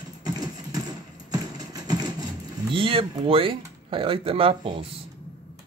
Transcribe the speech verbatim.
Yeah, boy. How you like them apples?